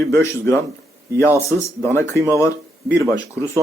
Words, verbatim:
beş yüz gram yağsız dana kıyma var. Bir baş kuru soğan.